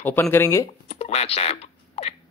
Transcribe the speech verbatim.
open करेंगे,